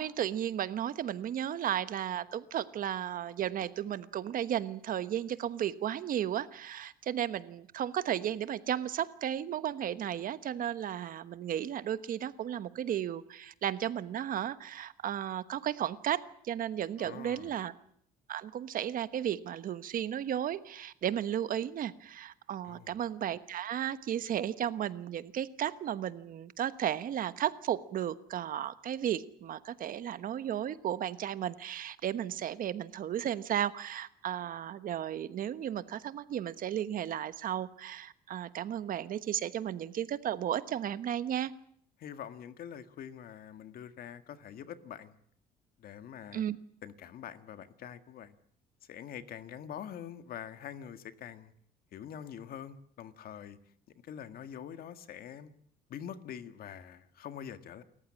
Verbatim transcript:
Tự nhiên bạn nói thì mình mới nhớ lại là đúng thật là dạo này tụi mình cũng đã dành thời gian cho công việc quá nhiều á, cho nên mình không có thời gian để mà chăm sóc cái mối quan hệ này á. Cho nên là mình nghĩ là đôi khi đó cũng là một cái điều làm cho mình á hả, ờ, có cái khoảng cách, cho nên dẫn dẫn đến À. là ảnh cũng xảy ra cái việc mà thường xuyên nói dối để mình lưu ý nè. Ờ, cảm ơn bạn đã chia sẻ cho mình những cái cách mà mình có thể là khắc phục được, ờ, cái việc mà có thể là nói dối của bạn trai mình, để mình sẽ về mình thử xem sao. Ờ, rồi nếu như mà có thắc mắc gì mình sẽ liên hệ lại sau. Ờ, cảm ơn bạn đã chia sẻ cho mình những kiến thức rất là bổ ích trong ngày hôm nay nha. Hy vọng những cái lời khuyên mà mình đưa ra có thể giúp ích bạn để mà Ừm. tình cảm bạn và bạn trai của bạn sẽ ngày càng gắn bó hơn và hai người sẽ càng hiểu nhau nhiều hơn. Đồng thời những cái lời nói dối đó sẽ biến mất đi và không bao giờ trở lại.